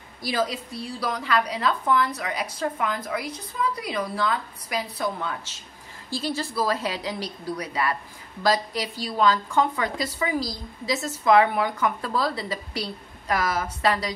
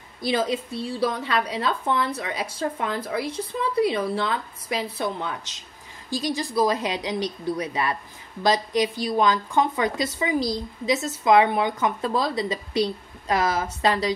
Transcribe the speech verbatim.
you know, if you don't have enough funds or extra funds, or you just want to, you know, not spend so much, you can just go ahead and make do with that. But if you want comfort, because for me, this is far more comfortable than the pink uh, standard